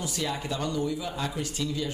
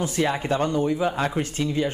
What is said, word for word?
anunciar que estava noiva, a Christine viajou